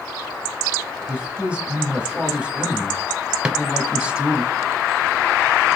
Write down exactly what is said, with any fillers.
If his and my father's enemies would like me still